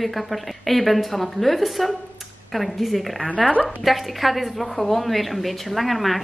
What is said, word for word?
Kapper en je bent van het Leuvense, kan ik die zeker aanraden. Ik dacht, ik ga deze vlog gewoon weer een beetje langer maken.